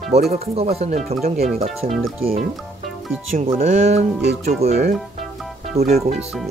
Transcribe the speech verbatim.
머리가 큰 거 봐서는 병정개미 같은 느낌. 이 친구는 이쪽을 노리고 있습니다.